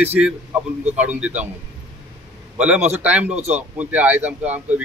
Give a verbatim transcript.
आपण काढून दिता म्हणून भले मातसो टायम लावचो पूण ते आयज आमकां आमकां